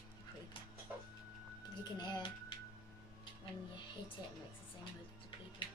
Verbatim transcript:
You can hear when you hit it, it makes the same with the people.